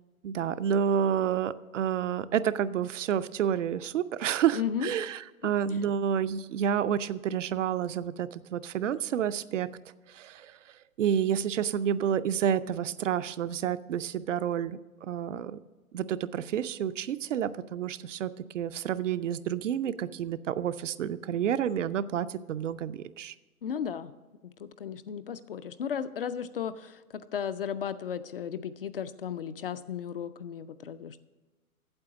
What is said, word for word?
Да, но, а, это как бы всё в теории супер, Мгм. а, но я очень переживала за вот этот вот финансовый аспект. И, если честно, мне было из-за этого страшно взять на себя роль, а, вот эту профессию учителя, потому что всё-таки в сравнении с другими какими-то офисными карьерами она платит намного меньше. Ну да, тут, конечно, не поспоришь. Ну, раз разве что как-то зарабатывать, э, репетиторством или частными уроками, вот разве ш